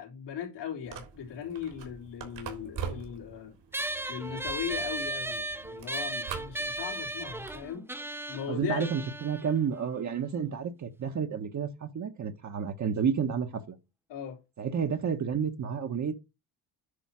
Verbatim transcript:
بنات قوي يعني بتغني لل لل للنسويه قوي قوي اللي هو مش مش عارف اسمعها فاهم اصل انت عارف انا شفت لها كام اه يعني مثلا انت عارف كانت دخلت قبل كده في حفله كانت ح- كان ذا ويكند عامل حفله اه ساعتها هي دخلت غنت معاه اغنيه